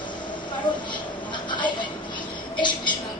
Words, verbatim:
কারণ এসব